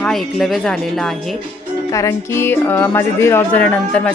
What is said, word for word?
हा एकलव्य झालेला आहे, कारण की माझे दीर ऑफ झाल्यानंतर